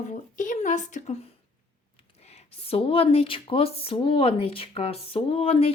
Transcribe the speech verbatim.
І гімнастику. Сонечко, сонечко, сонечко.